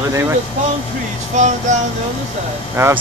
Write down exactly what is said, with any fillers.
See those palm trees falling down the other side.